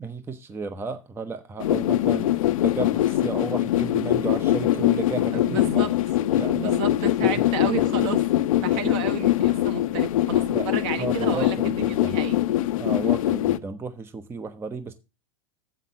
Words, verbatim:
ما هي فيش غيرها، فلأ ه أو مثلًا ذكرت الصيا أو رُحت جِبت مانجا على الشمس والّا كانت بالضبط، لأ، لأ. بالضبط تعبت أوي خلاص، فحلو أوي إن أنتِ لسه مختلفة، خلاص هاتفرّج عليه آه كده وأقول لك طبعًا. الدنيا فيها إيه. آه واصل جدًا، روحي شوفيه واحضريه بس